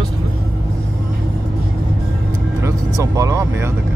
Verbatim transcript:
Trânsito de São Paulo é uma merda, cara.